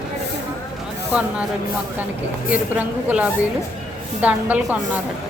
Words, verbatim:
కొన్నారండి. మొత్తానికి ఎరుపు రంగు గులాబీలు దండలు కొన్నారట.